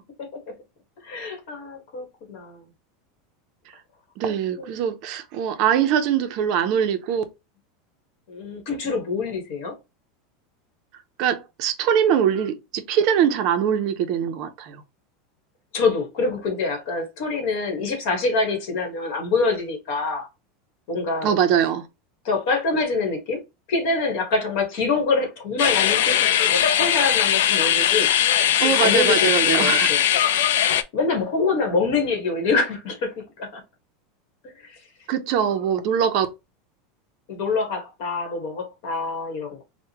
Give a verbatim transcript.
아 그렇구나. 네. 그래서 어 아이 사진도 별로 안 올리고 음 그럼 주로 뭐 올리세요? 그러니까 스토리만 올리지 피드는 잘 안 올리게 되는 것 같아요. 저도. 그리고 근데 약간 스토리는 이십사 시간이 지나면 안 보여지니까 어 뭔가 맞아요. 더 깔끔해지는 느낌? 피드는 약간 정말 기록을 해 정말 많이 어떤 사람이랑 같이 올리지 어 안 맞아요, 올리게 맞아요, 되는 것 맞아요. 같아요. 맨날 뭐 혼자나 먹는 얘기 올리고 이러니까. 그쵸. 뭐 놀러 가 놀러 갔다, 뭐 먹었다 이런 거.